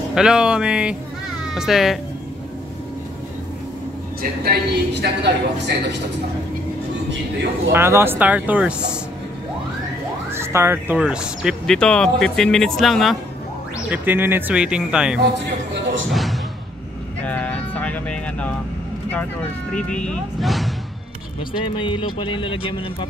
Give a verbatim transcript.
Hello, May. そして。絶対に行きたくなる惑星の一つだ。Ano to? Star Tours. Star Tours. Dito, fifteen minutes lang, no? fifteen minutes waiting time. Yan, sakay kami yung ano, Star Tours three D. Basta may ilaw pala yung lalagyan mo ng pap.